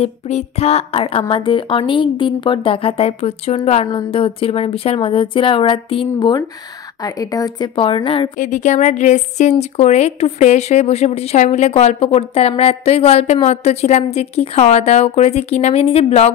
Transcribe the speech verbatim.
পৃথা আর আমাদের অনেক দিন পর দেখা, তাই প্রচণ্ড আনন্দ হচ্ছিল, মানে বিশাল মজা হচ্ছিল। আর ওরা তিন বোন, আর এটা হচ্ছে পর্ণা। আর এদিকে আমরা ড্রেস চেঞ্জ করে একটু ফ্রেশ হয়ে বসে পড়েছি, সবাই মিলে গল্প করতে। আর আমরা এতই গল্পে মত্ত ছিলাম যে কি খাওয়া দাওয়া করেছি কি না আমি জানি, যে ব্লগ